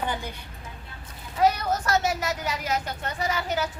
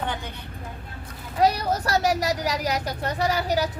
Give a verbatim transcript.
ታለሽ አይ ኦሳም ያናድዳል ያተክሰው ሰላም ሄዳችሁ